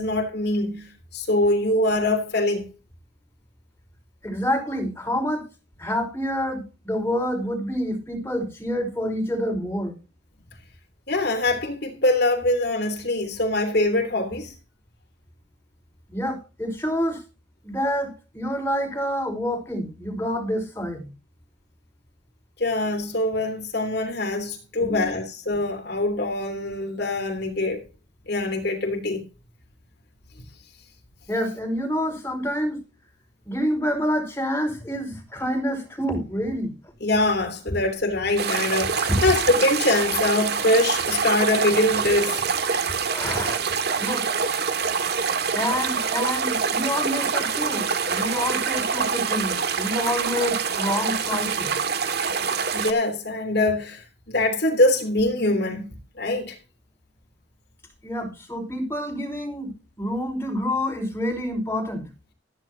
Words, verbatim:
not mean so you are a failing. Exactly. How much happier the world would be if people cheered for each other more. Yeah, happy people love is honestly so my favorite hobbies. Yep, it shows that you're like a walking. You got this side. Yeah, so when someone has to balance uh, out all the negate, yeah, negativity. Yes, and you know, sometimes giving people a chance is kindness too, really. Yeah, so that's a right kind of a second chance of fresh start a little this. Yes, and and we all make up too. We all say stupid things. We all make wrong choices. Yes, and uh, that's a just being human, right? Yep. So people giving room to grow is really important.